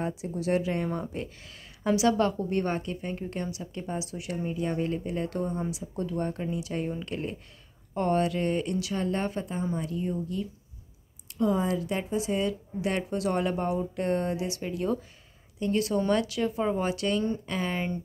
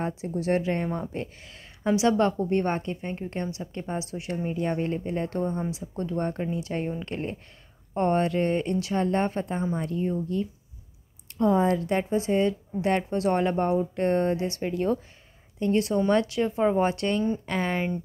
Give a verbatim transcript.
हाथ से गुज़र रहे हैं वहाँ पे हम सब बाखूबी वाकिफ़ हैं, क्योंकि हम सब के पास सोशल मीडिया अवेलेबल है, तो हम सबको दुआ करनी चाहिए उनके लिए और इंशाल्लाह फ़तह हमारी होगी। और that was it, that was all about this video. Thank you so much for watching and